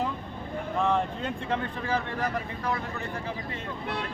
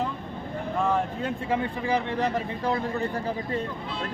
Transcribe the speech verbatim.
GMC commissioner గారి మీద మరి మిగతా వాళ్ళ మీద కూడా వేసాం కాబట్టి